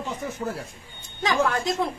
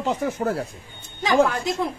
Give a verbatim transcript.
পাঁচটা সরে গেছে না। দেখুন